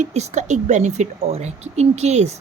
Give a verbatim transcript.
इसका एक बेनिफिट और है कि इन केस